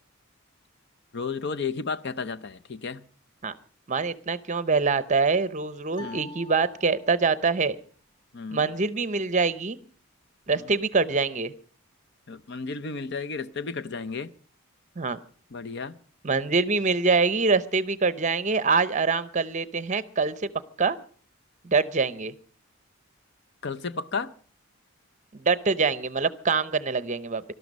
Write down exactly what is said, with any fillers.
रोज रोज एक ही बात कहता जाता है, ठीक है। हाँ। मन इतना क्यों बहलाता है, रोज रोज हम्म। एक ही बात कहता जाता है। हम्म। मंजिल भी मिल जाएगी, रास्ते भी कट जाएंगे। मंजिल भी मिल जाएगी, रास्ते भी कट जाएंगे। हाँ। बढ़िया। मंजिल भी मिल जाएगी, रास्ते भी कट जाएंगे, आज आराम कर लेते हैं, कल से पक्का डट जाएंगे। कल से पक्का। डट जाएंगे मतलब काम करने लग जाएंगे वापस।